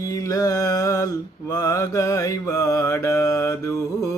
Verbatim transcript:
Lal வாகாய் வாடாதோ